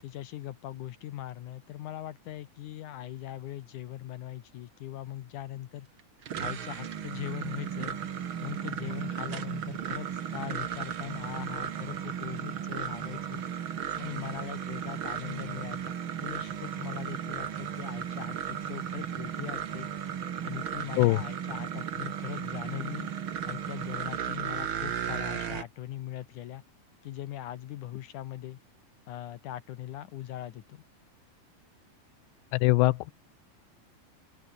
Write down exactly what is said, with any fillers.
तिच्याशी गप्पा गोष्टी मारणं. तर मला वाटतंय की आई ज्यावेळेस जेवण बनवायची किंवा मग त्यानंतर आईच्या हातचं जेवण व्हायचं. मग ते जेवण खाल्ल्यानंतर खरंच काय विचारताना आहा! खरंच एक वेगळीच चव लागायची आणि मनाला एक वेगळाच आनंद मिळायचा. निश्चितच मला देखील वाटतं की आईच्या हातची चव खरंच वेगळी असते आणि ती माझ्या हो. आईच्या हातातून खरंच जाणवली आणि त्या जेवणाची मला खूप साऱ्या अशा आठवणी मिळत गेल्या, की जे मी आज बी भविष्यामध्ये अ, त्या आठवणीला उजाळा देतो. अरे वाह! खूप